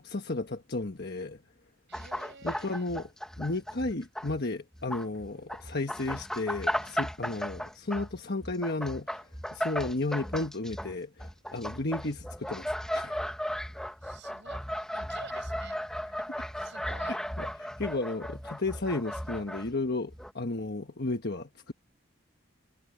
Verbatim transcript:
臭さが立っちゃうんで、僕はあの、にかいまで、あの、再生して、す、あの、その後さんかいめはあの、その庭にポンと埋めて、あの、グリーンピース作ってます。すごい。面白いですね。すごい。結構あの、家庭菜園も好きなんで、いろいろ、あの、植えては作